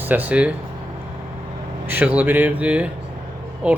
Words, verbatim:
hissəsi işıqlı bir evdir.